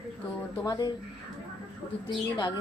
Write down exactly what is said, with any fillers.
তো তোমাদের দু তিন দিন আগে